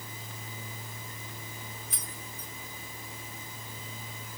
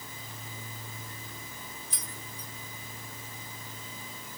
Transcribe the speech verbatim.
(no speech)